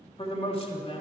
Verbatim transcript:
for the most of them.